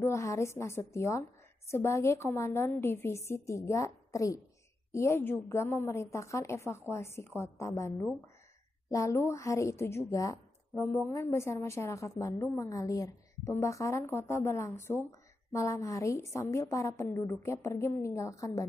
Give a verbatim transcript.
Abdul Haris Nasution sebagai Komandan Divisi tiga Tri. Ia juga memerintahkan evakuasi kota Bandung. Lalu hari itu juga, rombongan besar masyarakat Bandung mengalir. Pembakaran kota berlangsung malam hari sambil para penduduknya pergi meninggalkan Bandung.